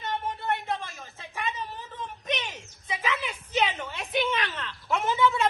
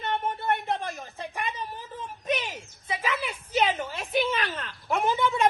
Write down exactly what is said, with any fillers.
Omuntu omuntu mpi, setane sieno, esinganga, omuntu abula